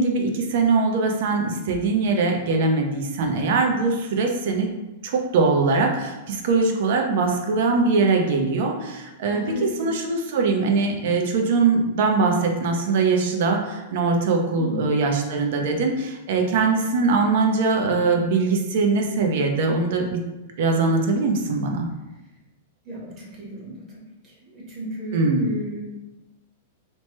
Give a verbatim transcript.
gibi iki sene oldu ve sen istediğin yere gelemediysen eğer, bu süreç seni çok doğal olarak psikolojik olarak baskılayan bir yere geliyor. Ee, peki sana şunu sorayım, hani e, çocuğundan bahsettin, aslında yaşı da hani ortaokul e, yaşlarında dedin. E, kendisinin Almanca e, bilgisi ne seviyede? Onu da bir- biraz anlatabilir misin bana? Ya o çok iyi durumda tabii ki. Çünkü Hmm.